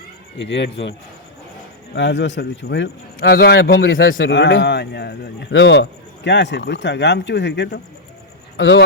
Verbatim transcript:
એ red zone આ જો શરૂ છું ભાઈ આ જો આ ભમરી સાઈઝ શરૂ રેડી હા જો ક્યાં છે પૂછા ગામ ક્યું છે કે તો જો